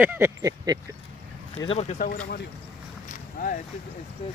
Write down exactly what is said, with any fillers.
¿Y ese por qué está buena, Mario? Ah, este, este